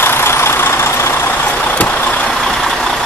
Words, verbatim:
(no speech)